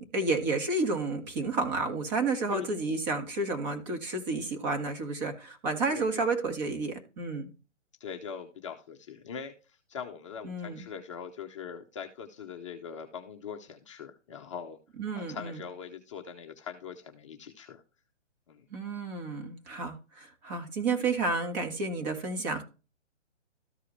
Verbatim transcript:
呃，也也是一种平衡啊。午餐的时候嗯。自己想吃什么就吃自己喜欢的，是不是？晚餐的时候稍微妥协一点，嗯。对，就比较和谐。因为像我们在午餐吃嗯。的时候，就是在各自的这个办公桌前吃，然后晚餐的时嗯嗯。候会就坐在那个餐桌前面一起吃，嗯。嗯，好，好，今天非常感谢你的分享。